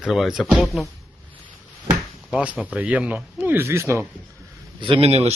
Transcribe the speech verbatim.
Відкривається плотно, класно, приємно. Ну і звісно, замінили